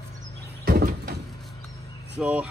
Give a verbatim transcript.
So